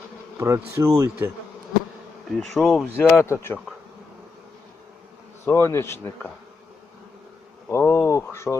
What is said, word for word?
Працюйте. Пішов взяточок. Сонячника. Ох, що